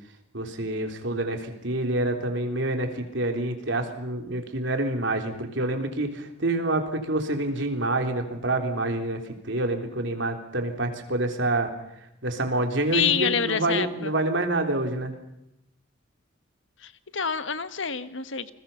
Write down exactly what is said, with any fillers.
Você, você falou do N F T, ele era também meio N F T ali, entre aspas, meio que não era uma imagem, porque eu lembro que teve uma época que você vendia imagem, né, comprava imagem de N F T, eu lembro que o Neymar também participou dessa, dessa modinha, e hoje em Sim, eu dia lembro não dessa vale, não época. vale mais nada hoje, né? Então, eu não sei, não sei.